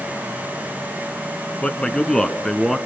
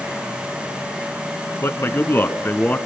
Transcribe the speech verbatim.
But by good luck, they walked